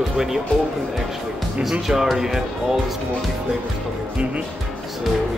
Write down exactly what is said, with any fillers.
Because when you open actually this mm-hmm. jar, you had all the smoky flavors coming. Mm-hmm. So